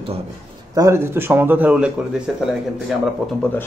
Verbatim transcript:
হবে। তাহলে যেহেতু সমান্তরাল উল্লেখ করে দিয়েছে, তাহলে এখান থেকে আমরা প্রথম পদ